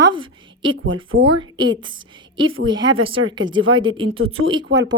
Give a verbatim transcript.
half equal four eighths. If we have a circle divided into two equal parts,